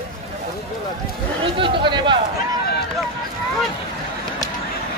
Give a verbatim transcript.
Terus itu kan ya, Pak.